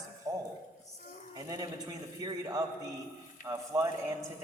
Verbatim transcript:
massive hole. And then in between the period of the uh, flood and today,